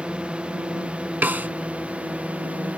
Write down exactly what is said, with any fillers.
(no speech)